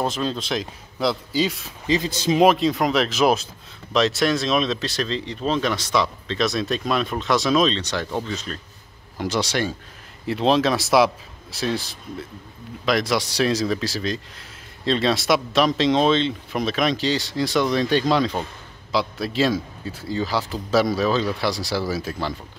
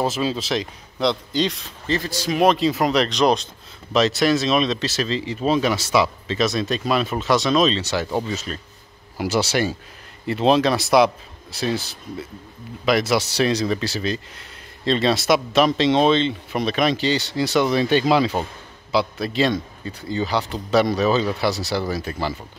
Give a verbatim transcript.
I was willing to say that if if it's smoking from the exhaust, by changing only the P C V, it won't gonna stop, because the intake manifold has an oil inside. Obviously, I'm just saying, it won't gonna stop since by just changing the P C V. It's gonna stop dumping oil from the crankcase inside of the intake manifold. But again, it, you have to burn the oil that has inside of the intake manifold.